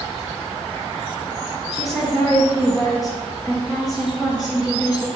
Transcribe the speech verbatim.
She said very few words and passed at once into her